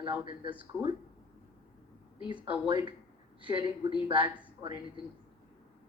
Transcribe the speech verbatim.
allowed in the school. Please avoid sharing goodie bags or anything